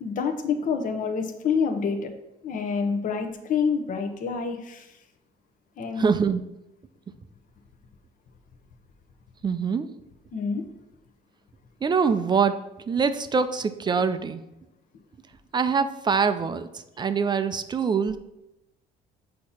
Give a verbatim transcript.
That's because I'm always fully updated and bright screen, bright life, and Mhm. mm, You know what? Let's talk security. I have firewalls, and if I was tool,